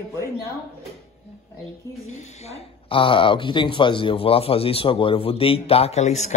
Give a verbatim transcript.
Depois não. Aí quis ir, vai. Ah, o que tem que fazer? Eu vou lá fazer isso agora. Eu vou deitar aquela escada.